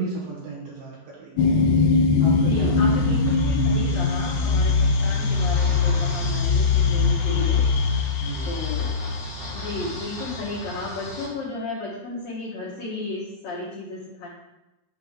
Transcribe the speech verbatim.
बड़ी सफलता इंतज़ार कर रही है। आपका जी, क्या आपने मानना है? बिल्कुल ही सही कहा हमारे संस्थान के बारे में जब कहा मैनेजर की ट्रेनिंग के लिए, जी, तो जी, बिल्कुल सही कहा। बच्चों को जो है बचपन से ही घर से ही ये सारी चीज़ें सिखाई